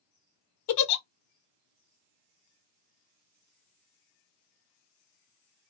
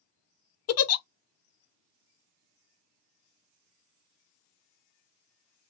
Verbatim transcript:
(no speech)